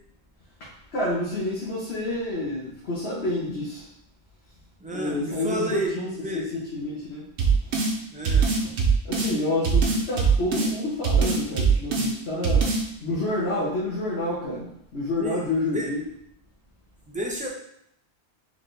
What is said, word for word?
Cara, eu não sei nem se você ficou sabendo disso. Ah, é, fala aí, recentemente, né? É. Assim, é um assunto que tá todo mundo falando, cara. Tipo, tá na, no jornal, até no jornal, cara. No jornal de, de hoje. De, deixa.